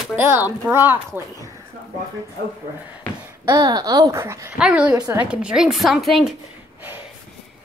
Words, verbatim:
Ugh, broccoli. It's not broccoli, it's okra. Ugh, okra. I really wish that I could drink something.